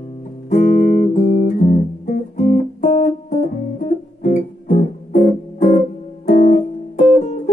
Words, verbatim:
(no speech)